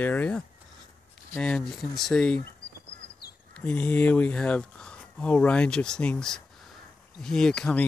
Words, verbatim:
area, and you can see in here we have a whole range of things here coming